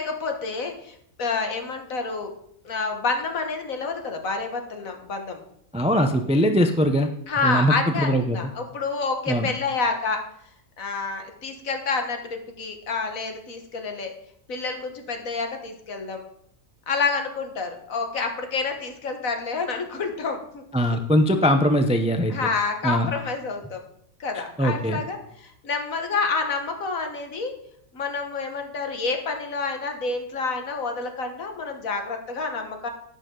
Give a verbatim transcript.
లేకపోతే ఏమంటారు బంధం అనేది నిలవదు కదా భార్యాభర్తల బంధం. అవును. అసలు పెళ్ళే చేసుకోరుగా. అదే అంటున్నా. ఇప్పుడు ఓకే పెళ్ళయ్యాక ఆహ్, తీసుకెళ్తా అన్న ట్రిప్‌కి ఆ! లేదు తీసుకెళ్ళలే. పిల్లలు కొంచెం పెద్దయ్యాక తీసుకెళ్దాం. అలాగనుకుంటారు. ఓకే. అప్పటికైనా తీసుకెళ్తారులే అని అనుకుంటాం. ఆ! కొంచెం కాంప్రమైజ్ అయ్యారైతే. ఆ! ఆ! కాంప్రమైజ్ అవుతాం కదా! ఓకే. అట్లాగా నెమ్మదిగా ఆ నమ్మకం అనేది మనం ఏమంటారు ఏ పనిలో అయినా, దేంట్లో అయినా వదలకండా మనం జాగ్రత్తగా ఆ నమ్మకాన్ని